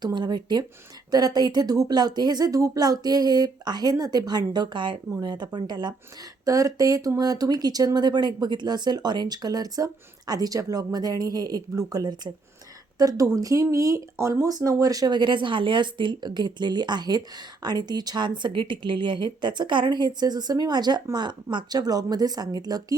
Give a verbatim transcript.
तुम्हाला भेटते आहे. तर आता इथे धूप लावते. हे जे धूप लावते हे आहे ना ते भांडं काय म्हणूयात आपण त्याला, तर ते तुम्हा तुम्ही किचनमध्ये पण एक बघितलं असेल ऑरेंज कलरचं आधीच्या ब्लॉगमध्ये, आणि हे एक ब्लू कलरचं आहे. तर दोन्ही मी ऑलमोस्ट नऊ वर्ष वगैरे झाले असतील घेतलेली आहेत आणि ती छान सगळी टिकलेली आहेत. त्याचं कारण हेच आहे, जसं मी माझ्या मा मागच्या व्लॉगमध्ये सांगितलं की